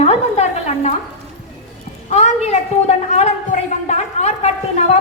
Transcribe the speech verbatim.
யார் வந்தார்கள் அண்ணா? ஆங்கில தூதன் ஆலந்துறை வந்தான். ஆற்காட்டு நவாப்